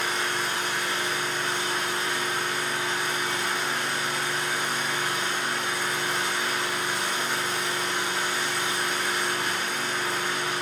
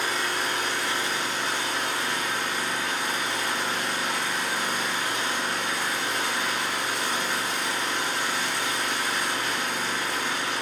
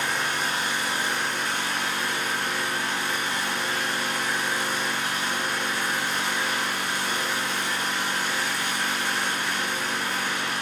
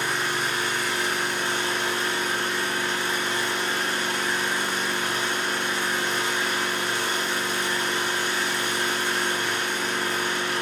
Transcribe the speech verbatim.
(no speech)